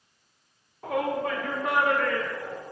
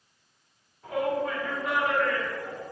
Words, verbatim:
over humanity.